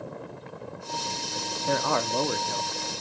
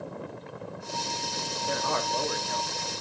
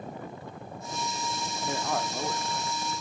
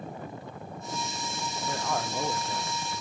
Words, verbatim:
There are lower hills.